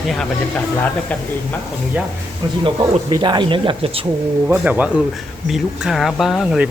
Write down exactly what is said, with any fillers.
นี่ค่ะบรรยากาศร้านแบบกันเองมากขออนุญาตบางทีเราก็อดไม่ได้นะอยากจะโชว์ว่าแบบว่าเออมีลูกค้าบ้างอะไร